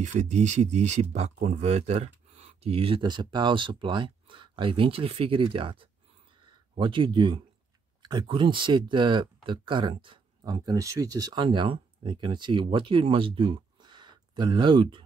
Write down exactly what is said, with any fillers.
a D C D C buck converter to use it as a power supply. I eventually figured it out. What you do, I couldn't set the, the current. I'm going to switch this on now. You can see what you must do. The load